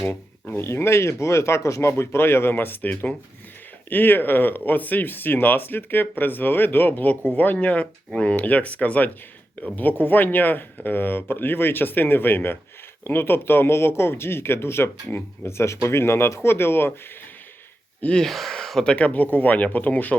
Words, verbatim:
І в неї були також, мабуть, прояви маститу. І е, оці всі наслідки призвели до блокування, як сказати, блокування е, лівої частини вим'я. Ну, тобто молоко в дійки дуже це ж повільно надходило. І отаке блокування, тому що